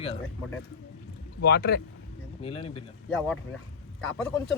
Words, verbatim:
కదా వాటరే నీళ్ళని బిర్యానీ యా వాటర్ యా కాకపోతే కొంచెం